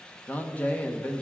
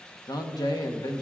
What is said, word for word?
John Jay and Benjamin